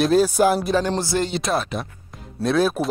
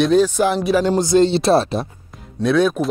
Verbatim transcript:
besangira ne muzeeyi taata ne beekuba